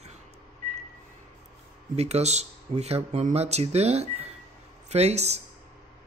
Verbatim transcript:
because we have one match there, face